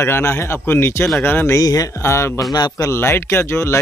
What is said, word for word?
लगाना है, आपको नीचे लगाना नहीं है, वरना आपका लाइट का जो लाइट